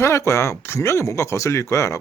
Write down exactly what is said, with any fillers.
편할 거야. 분명히 뭔가 거슬릴 거야 라고